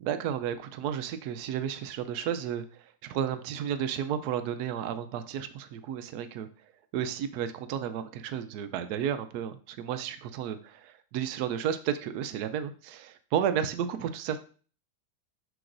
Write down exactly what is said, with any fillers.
D'accord, bah, écoute, au moins je sais que si jamais je fais ce genre de choses, heu, je prendrai un petit souvenir de chez moi pour leur donner, hein, avant de partir. Je pense que du coup, ouais, c'est vrai qu'eux aussi peuvent être contents d'avoir quelque chose de, bah, d'ailleurs un peu, hein, parce que moi si je suis content de de vivre ce genre de choses, peut-être qu'eux c'est la même, hein. Bon, bah, merci beaucoup pour tout ça.